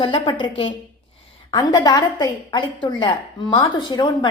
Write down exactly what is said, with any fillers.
சொல்லப்பட்டிருக்கே. அந்த தாரத்தை அளித்துள்ள மாது சிரோன்மணி